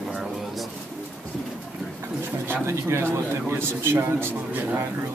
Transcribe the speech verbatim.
Where I was. Coach, I think you guys let them get some shots. Get hot early.